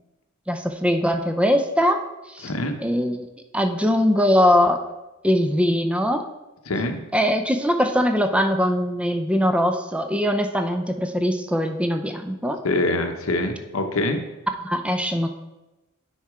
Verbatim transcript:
La soffriggo anche questa. Sì, E aggiungo il vino. sì. Eh, ci sono persone che lo fanno con il vino rosso. Io onestamente preferisco il vino bianco. Sì, sì, ok. Ah, esce